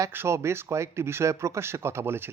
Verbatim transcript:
এক সহ বেশ কয়েকটি বিষয়ে প্রকাশ্যে কথা বলেছিলেন।